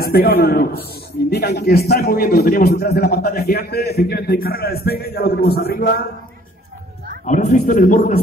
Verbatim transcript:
Despegado nos indican que está en movimiento, lo teníamos detrás de la pantalla gigante, efectivamente en carrera de despegue, ya lo tenemos arriba. Habrás visto en el morro